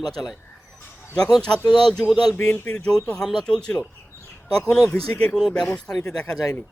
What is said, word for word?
হামলা চালায়। যখন ছাত্রদল, যুবদল, বিএনপির যৌথ হামলা চলছিল তখনও ভিসিকে কোনো ব্যবস্থা নিতে দেখা যায়নি।